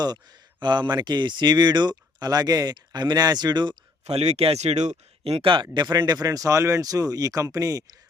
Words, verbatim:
మనకి సీవీడు, అలాగే amino acid, fulvic acid, ఇంకా డిఫరెంట్ డిఫరెంట్ సాల్వెంట్స్ ఈ కంపెనీ